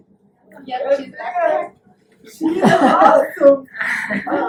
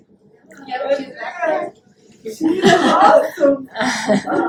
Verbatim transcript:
Yep, she's back there. She's awesome.